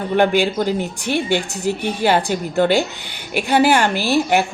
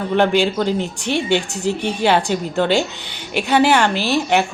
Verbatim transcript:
ওগুলা বের করে নিচ্ছি, দেখছি যে কি কি আছে ভিতরে। এখানে আমি এখন